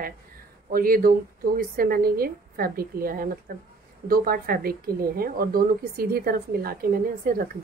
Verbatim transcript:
है। और ये दो दो हिस्से मैंने ये फैब्रिक लिया है, मतलब दो पार्ट फैब्रिक के लिए हैं और दोनों की सीधी तरफ मिला के मैंने ऐसे रख